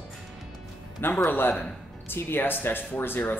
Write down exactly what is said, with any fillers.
Number eleven, T D S forty